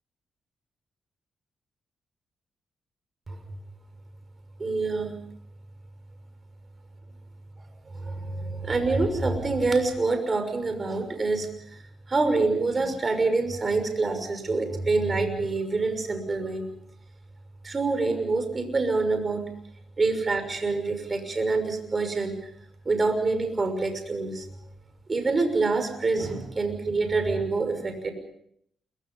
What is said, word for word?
Yeah. And you know, something else worth talking about is how rainbows are studied in science classes to explain light behavior in simple way. Through rainbows, people learn about refraction, reflection, and dispersion without needing complex tools. Even a glass prism can create a rainbow effect.